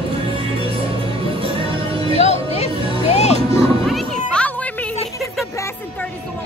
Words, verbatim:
Yo, this bitch. Why did he following me? Second is the best and third is the one.